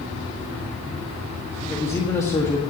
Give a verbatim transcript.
It was even asserted